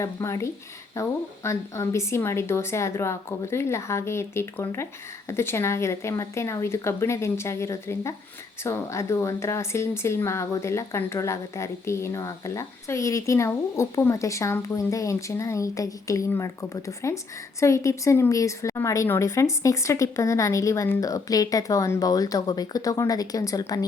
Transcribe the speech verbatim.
Rub ಮಾಡಿ ನಾವು ಬಿಸಿ ಮಾಡಿ ದೋಸೆ ಆದರೂ ಹಾಕ್ಕೋಬೋದು, ಇಲ್ಲ ಹಾಗೆ ಎತ್ತಿಟ್ಕೊಂಡ್ರೆ ಅದು ಚೆನ್ನಾಗಿರುತ್ತೆ. ಮತ್ತು ನಾವು ಇದು ಕಬ್ಬಿಣದ ಹೆಂಚಾಗಿರೋದ್ರಿಂದ ಸೊ ಅದು ಒಂಥರ ಸಿಲ್ಮ್ ಸಿಲ್ಮ್ ಆಗೋದೆಲ್ಲ ಕಂಟ್ರೋಲ್ ಆಗುತ್ತೆ, ಆ ರೀತಿ ಏನೂ ಆಗಲ್ಲ. ಸೊ ಈ ರೀತಿ ನಾವು ಉಪ್ಪು ಮತ್ತು ಶಾಂಪೂಯಿಂದ ಹೆಂಚನ್ನ ನೀಟಾಗಿ ಕ್ಲೀನ್ ಮಾಡ್ಕೋಬೋದು ಫ್ರೆಂಡ್ಸ್. ಸೊ ಈ ಟಿಪ್ಸು ನಿಮಗೆ ಯೂಸ್ಫುಲ್ ಮಾಡಿ ನೋಡಿ ಫ್ರೆಂಡ್ಸ್. ನೆಕ್ಸ್ಟ್ ಟಿಪ್ ಅಂದರೆ ನಾನಿಲ್ಲಿ ಒಂದು ಪ್ಲೇಟ್ ಅಥವಾ ಒಂದು ಬೌಲ್ ತೊಗೋಬೇಕು. ತೊಗೊಂಡು ಅದಕ್ಕೆ ಒಂದು ಸ್ವಲ್ಪ